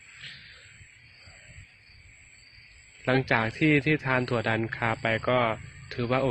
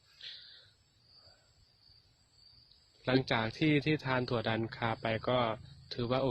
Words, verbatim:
หลังจากที่ที่ทานถั่วดันคาไปก็ถือว่า